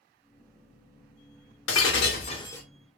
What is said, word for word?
(no speech)